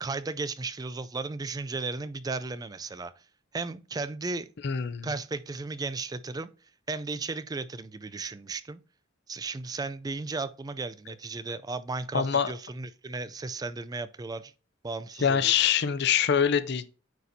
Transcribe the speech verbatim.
kayda geçmiş filozofların düşüncelerinin bir derleme mesela. Hem kendi hmm. perspektifimi genişletirim hem de içerik üretirim gibi düşünmüştüm. Şimdi sen deyince aklıma geldi neticede. Minecraft Ama, videosunun üstüne seslendirme yapıyorlar. Bağımsız yani oluyor. Şimdi şöyle değil.